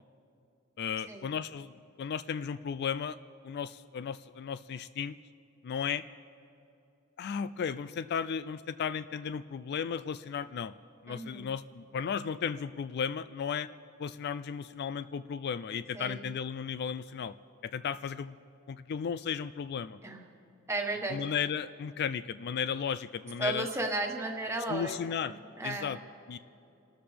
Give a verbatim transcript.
Uh, quando, nós, quando nós temos um problema, o nosso, a nosso, o nosso instinto não é ah, ok, vamos tentar, vamos tentar entender um problema, relacionar. Não. O nosso- o Uhum. nosso- para nós não termos um problema, não é relacionarmos emocionalmente com o problema e tentar Sei. entendê-lo no nível emocional. É tentar fazer com, com que aquilo não seja um problema. É De verdade. maneira mecânica, de maneira lógica, de maneira Solucionar de maneira lógica. solucionar. É. Exato.